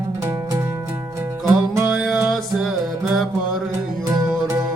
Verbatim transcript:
kalmaya sebep arıyor.